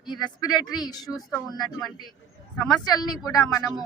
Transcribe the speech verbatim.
ఈ రెస్పిరేటరీ ఇష్యూస్తో ఉన్నటువంటి సమస్యల్ని కూడా మనము